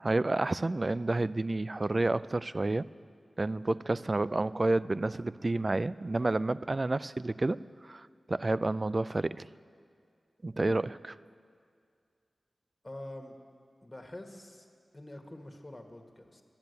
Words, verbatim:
هيبقى احسن، لان ده هيديني حريه اكتر شويه، لان البودكاست انا ببقى مقيد بالناس اللي بتيجي معايا، انما لما ابقى انا نفسي اللي كده لا، هيبقى الموضوع فارق لي. انت ايه رايك؟ أم، بحس اني اكون مشهور على بودكاست